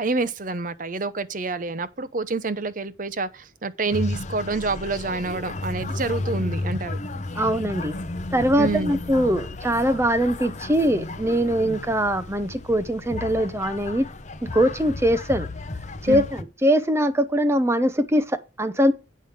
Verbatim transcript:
భయమేస్తదనమాట. ఏదో ఒకటి చేయాలి అని. అప్పుడు కోచింగ్ సెంటర్‌లోకెళ్ళిపోయి చ ట్రైనింగ్ తీసుకోవడం, జాబ్‌లో జాయిన్ అవ్వడం అనేది జరుగుతూ ఉంది అంటారు. అవునండి. తర్వాత హ్మ్. నాకు చాలా బాధనిపిచ్చి, నేను ఇంకా మంచి కోచింగ్ సెంటర్‌లో జాయిన్ అయ్యి కోచింగ్ చేశాను. హ్మ్. చేశాను. చేసినాక కూడా నా మనసుకి స అస